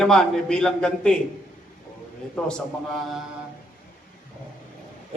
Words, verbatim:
Naman, eh, bilang ganti, ito sa mga